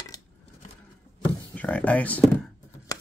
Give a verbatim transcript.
Dry ice.